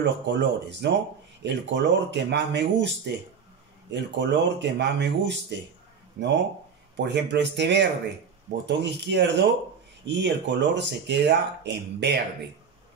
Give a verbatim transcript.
los colores, ¿no? El color que más me guste, el color que más me guste, ¿no? Por ejemplo, este verde, botón izquierdo y el color se queda en verde.